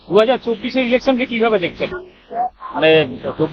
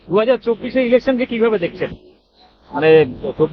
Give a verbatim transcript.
দু হাজার চব্বিশের ইলেকশনকে কিভাবে দেখছেন? মানে